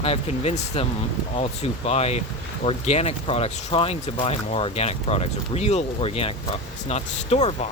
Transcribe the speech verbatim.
I've convinced them all to buy organic products, trying to buy more organic products, real organic products, not store-bought